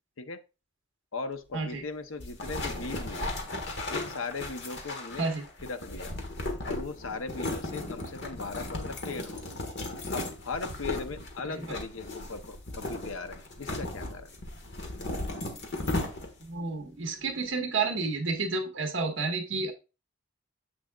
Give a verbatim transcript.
ठीक है? और उस हाँ जी। पपीते में से जितने भी बीज हुए, उन सारे बीजों को हमने हाँ जी। छिड़क दिया, और वो सारे बीजों से कम से कम बारह पंद्रह पेड़ हो गए। अब हर पेड़ में अलग तरीके के पपीते आ रहे हैं, इसका क्या कारण है? वो इसके पीछे भी कारण यही है। देखिए, जब ऐसा होता है ना कि